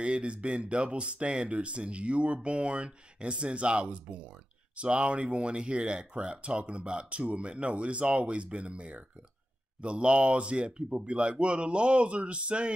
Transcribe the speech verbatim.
It has been double standard since you were born and since I was born. So I don't even want to hear that crap talking about two America. No, it's always been America. The laws, yeah, people be like, well, the laws are the same.